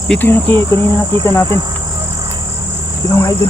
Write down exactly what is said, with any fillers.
Ito yung kanina nakita natin. Ito nga idol.